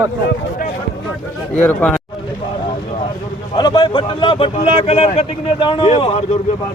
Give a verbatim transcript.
હાલો ભાઈ ભટલા ભટલા colour cutting ને દાણો